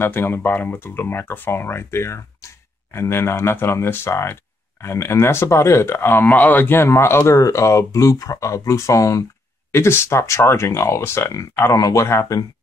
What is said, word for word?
nothing on the bottom with the little microphone right there. And then uh, nothing on this side. And and that's about it. Um, my, again, my other uh, blue uh, blue phone, it just stopped charging all of a sudden. I don't know what happened.